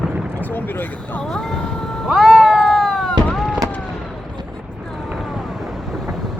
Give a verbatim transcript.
소원 빌어야겠다. 와. 와. 와. 너무 예쁘다.